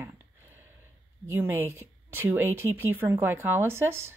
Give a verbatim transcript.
You make two A T P from glycolysis,